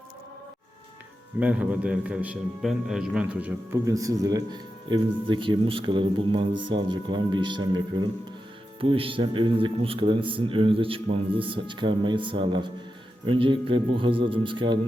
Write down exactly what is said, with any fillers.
Merhaba değerli kardeşlerim, ben Ercüment Hoca. Bugün sizlere evinizdeki muskaları bulmanızı sağlayacak olan bir işlem yapıyorum. Bu işlem evinizdeki muskaların sizin önünüze çıkmanızı, çıkarmayı sağlar. Öncelikle bu hazırladığımız kağıdın